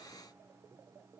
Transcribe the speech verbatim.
(no speech)